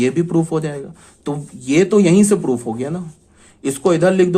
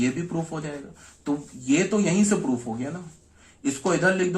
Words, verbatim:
ये भी प्रूफ हो जाएगा। तो ये तो यहीं से प्रूफ हो गया ना, इसको इधर लिख दो।